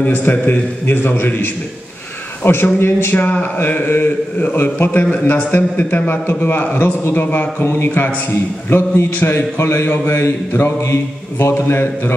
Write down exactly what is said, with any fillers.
Niestety nie zdążyliśmy. Osiągnięcia, potem następny temat to była rozbudowa komunikacji lotniczej, kolejowej, drogi wodne, drogi